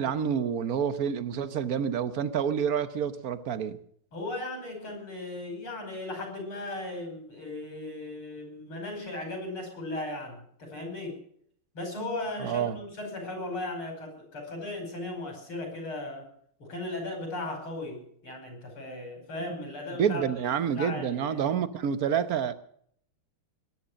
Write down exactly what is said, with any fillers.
اللي عنه اللي هو في المسلسل جامد قوي، فانت قول لي ايه رايك فيه لو اتفرجت عليه. هو يعني كان يعني لحد ما آه، ما نالش اعجاب الناس كلها، يعني انت فاهمني. بس هو انا شايف انه اه. مسلسل حلو والله، يعني كانت كانت قضيه انسانيه مؤثره كده، وكان الاداء بتاعها قوي، يعني انت فا- فاهم الاداء بتاع جدا يا عم، جدا. اه، ده هم كانوا ثلاثه.